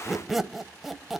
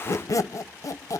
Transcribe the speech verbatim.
Ha ha ha ha!